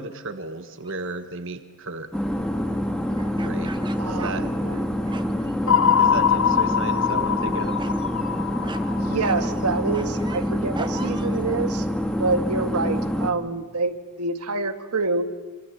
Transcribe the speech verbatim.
The Tribbles, where they meet Kurt. Right? Is that, is that Deep Space Nine? Is that what I'm thinking of? Yes, that is. I forget what season it is, but you're right. Um, they, the entire crew